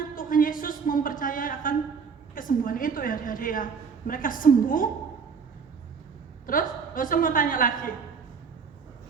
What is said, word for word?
Tuhan Yesus mempercayai akan kesembuhan itu ya adik-adik ya. Mereka sembuh. Terus Rasul mau tanya lagi,